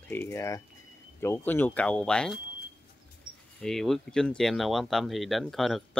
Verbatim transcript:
thì à, chủ có nhu cầu bán thì quý cô chú anh chị em nào quan tâm thì đến coi thực tế.